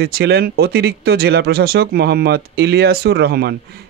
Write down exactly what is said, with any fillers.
ছিলেন অতিরিক্ত জেলা প্রশাসক মোহাম্মদ ইলিয়াসুর রহমান।